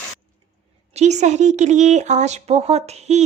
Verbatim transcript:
जी सहरी के लिए आज बहुत ही